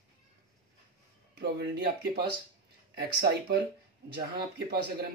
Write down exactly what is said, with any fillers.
probability आपके पास x आई पर, जहां आपके पास अगर हम